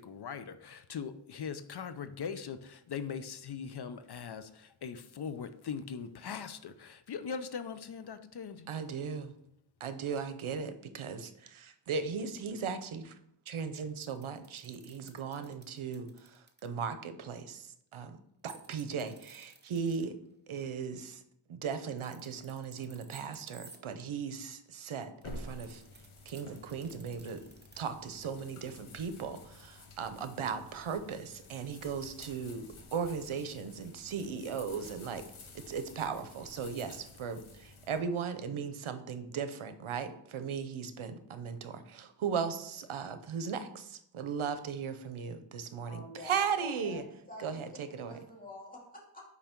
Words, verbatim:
writer. To his congregation, they may see him as a forward-thinking pastor. You, you understand what I'm saying, Doctor Tangi? I do. I do. I get it, because there, he's he's actually transcended so much. He, he's gone into the marketplace. Um, P J, he is definitely not just known as even a pastor, but he's set in front of kings and queens and been able to talk to so many different people um, about purpose. And he goes to organizations and C E Os, and like it's it's powerful. So yes, for everyone, it means something different, right? For me, he's been a mentor. Who else? Uh, who's next? Would love to hear from you this morning. Patty, go ahead, take it away.